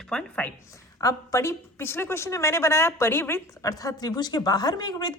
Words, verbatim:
Eight point five. अब परि पिछले क्वेश्चन में मैंने बनाया परिवृत्त अर्थात त्रिभुज के बाहर में एक वृत्त